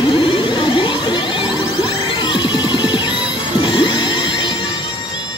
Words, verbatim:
(no speech)